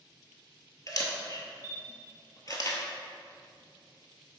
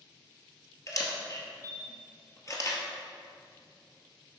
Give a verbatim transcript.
(no speech)